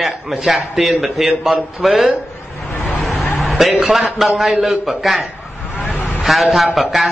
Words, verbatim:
mà cha tiền bật thiên bon phớ bên class đăng hay lư bậc ca hai tháp bậc ca